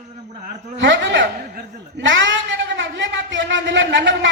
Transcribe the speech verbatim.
ಹೌದಿಲ್ಲ ನಾ ನಿನಗೆ ಮೊದ್ಲೇ ಮಾತು ಏನಂದಿಲ್ಲ ನನಗ್